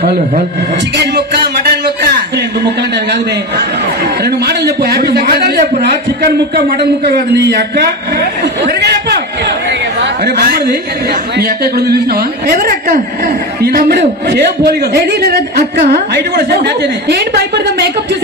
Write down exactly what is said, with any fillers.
hello hello chicken ముక్క mutton ముక్క రెండు ముక్కలు అంటారు కాదు రెండు మాటలు చెప్పు హ్యాపీ మాటలు చెప్పురా చికెన్ ముక్క మటన్ ముక్క కాదు నీ అక్క సరిగా చెప్పు అరే బామ్మది నీ అక్క ఎక్కడ చూసినావా ఎవరు అక్క తమ్ముడు సేమ్ పోలిక ఏది అక్క హైట్ కూడా సేమ్ మ్యాచ్ ఏంటి భయపడతాం మేకప్